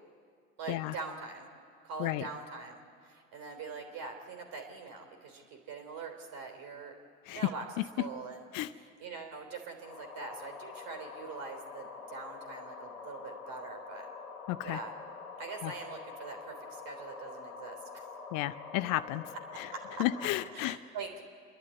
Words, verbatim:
Like, Yeah. downtime. Call it Right. downtime, and then be like, "Yeah, clean up that email because you keep getting alerts that your mailbox is full," and, you know, different things like that, so I do try to utilize the downtime, like, a little bit better, but, Okay. yeah. I guess I Yeah. am looking for that perfect schedule that doesn't exist. Yeah, it happens. Thank